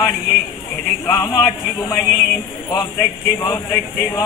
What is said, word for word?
காமாட்சி உமையே ஓம் சக்தி ஓம் சக்தி